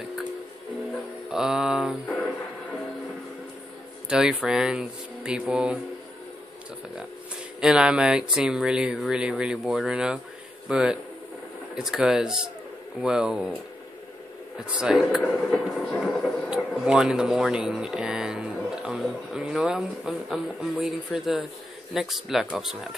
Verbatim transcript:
Uh, tell your friends, people, stuff like that. And I might seem really, really, really bored right now, but it's cause, well, it's like one in the morning, and um, you know, I'm, I'm, I'm, I'm waiting for the next Black Ops map.